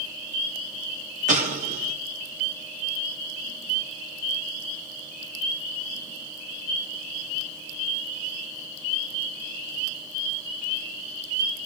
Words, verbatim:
(no speech)